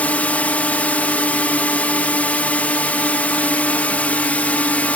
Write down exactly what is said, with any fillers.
(no speech)